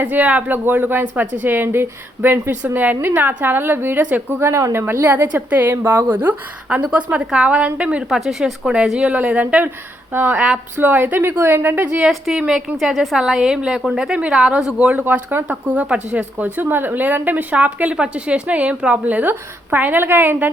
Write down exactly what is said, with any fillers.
జియో యాప్లో gold coins purchase చేయండి, benefits ఉన్నాయని నా ఛానల్లో వీడియోస్ ఎక్కువగానే ఉన్నాయి. మళ్ళీ అదే చెప్తే ఏం బాగోదు. అందుకోసం అది కావాలంటే మీరు పర్చేస్ చేసుకోండి జియోలో. లేదంటే యాప్స్లో అయితే మీకు ఏంటంటే జిఎస్టీ మేకింగ్ ఛార్జెస్ అలా ఏం లేకుండా అయితే మీరు ఆ రోజు గోల్డ్ కాస్ట్ కన్నా తక్కువగా పర్చేస్ చేసుకోవచ్చు. మరి లేదంటే మీ షాప్కి వెళ్ళి పర్చేస్ చేసినా ఏం ప్రాబ్లం లేదు. ఫైనల్గా ఏంటంటే